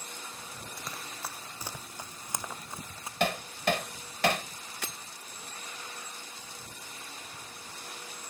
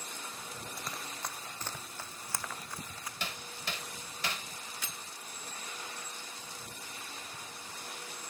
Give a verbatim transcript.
(no speech)